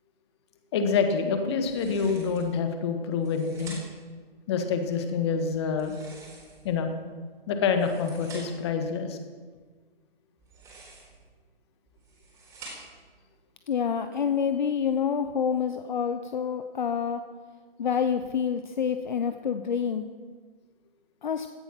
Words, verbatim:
Exactly, a place where you don't have to prove anything. Just existing is uh, enough. The kind of comfort is priceless. Yeah, and maybe you know, home is also uh, where you feel safe enough to dream. A